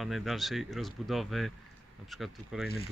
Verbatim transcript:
dalszej rozbudowy, na przykład tu kolejny